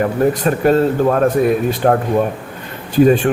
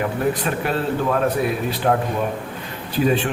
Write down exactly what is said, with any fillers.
मतलब एक सर्कल दोबारा से रिस्टार्ट हुआ, चीज़ें शुरू